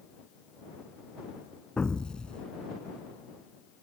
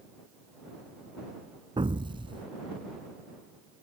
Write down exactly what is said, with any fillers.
(no speech)